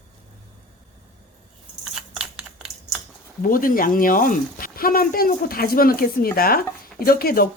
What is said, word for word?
모든 양념 파만 빼놓고 다 집어넣겠습니다. 이렇게 넣고